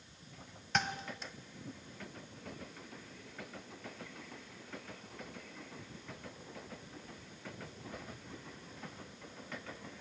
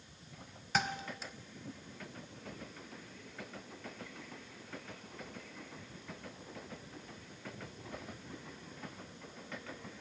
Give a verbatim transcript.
(no speech)